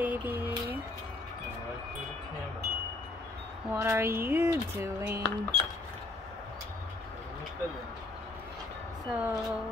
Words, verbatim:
Baby. What are you doing? So